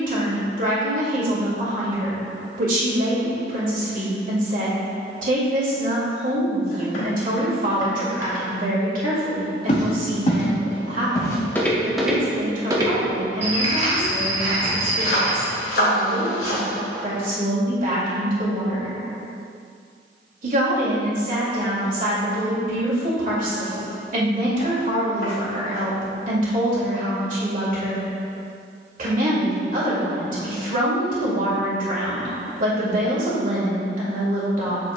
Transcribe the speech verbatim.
returned, dragging a hazel nut behind her, which she laid at the prince's feet, and said, "Take this nut home with you, and tell your father to crack it very carefully, and we'll see then what will happen." The prince thanked her heartily, and went on his way in excellent spirits, while the little peacock crept slowly back into the water. He got in and sat down beside the beautiful Parsley, and thanked her heartily for her help, and told her how much he loved her. Commanded the other women to be thrown into the water and drowned, like the bales of linen and the little dogs.